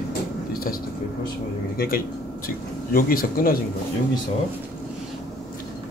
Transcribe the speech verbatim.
다시 또 보시면 여기, 그러니까 여기서 끊어진 거예요. 여기서